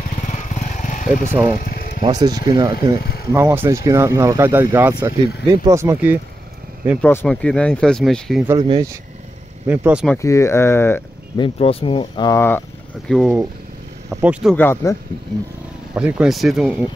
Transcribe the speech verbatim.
Aí pessoal, mostra aqui na, aqui, mais um acidente aqui na, na localidade de Gatos, aqui bem próximo aqui, bem próximo aqui, né? Infelizmente aqui, infelizmente, bem próximo aqui, é, bem próximo a aqui o a Ponte dos Gatos, né? Bastante conhecido, um,